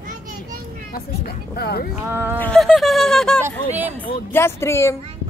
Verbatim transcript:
Masuk sudah. Oh. Just dream. Just dream.